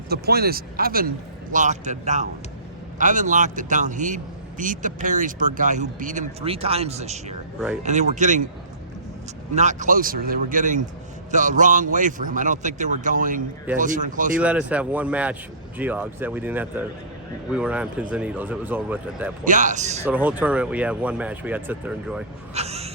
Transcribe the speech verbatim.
the point is, Evan locked it down. Evan locked it down. He beat the Perrysburg guy who beat him three times this year. Right. And they were getting not closer. They were getting the wrong way for him. I don't think they were going yeah, closer he, and closer. He let us have one match, Geogs, that we didn't have to, we weren't on pins and needles. It was over with at that point. Yes. So the whole tournament, we had one match we had to sit there and enjoy.